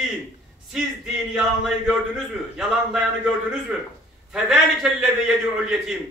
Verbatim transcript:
Siz dini yalanlayı gördünüz mü? Yalanlayanı gördünüz mü? فَذَٰلِكَ الَّذِي يَدْعُ الْيَتِيمِ